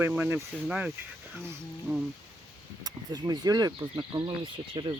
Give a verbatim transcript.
Мене всі знають. Угу. Це ж ми з Юлею познайомилися через